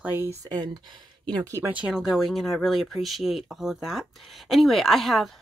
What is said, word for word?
place and, you know, keep my channel going, and I really appreciate all of that. Anyway, I have